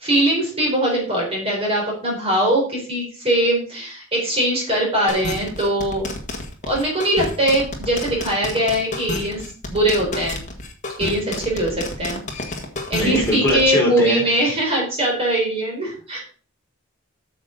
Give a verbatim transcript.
Feelings भी बहुत important है, अगर आप अपना भाव किसी से एक्सचेंज कर पा रहे हैं तो और मेरे को नहीं लगता है जैसे दिखाया गया है कि एलियंस बुरे होते हैं, एलियंस अच्छे भी हो सकते हैं। नहीं, एटलीस्ट बिल्कुल अच्छे पीके होते मूवी हैं। में अच्छा था एलियन।